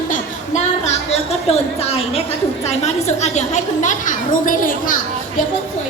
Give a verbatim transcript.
แบบน่ารักแล้วก็โดนใจนะคะถูกใจมากที่สุดอ่ะเดี๋ยวให้คุณแม่ถ่ายรูปได้เลยค่ะเดี๋ยวพวกสวย